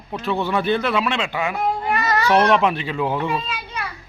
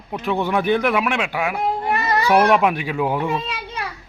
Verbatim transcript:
ਪੁੱਛੋ ਕੁਛ ਨਾ, ਜੇਲ੍ਹ ਦੇ ਸਾਹਮਣੇ ਬੈਠਾ ਹੈ ਨਾ, ਸੌ ਦਾ ਪੰਜ ਕਿਲੋ ਆ ਉਹਦੇ ਕੋਲ।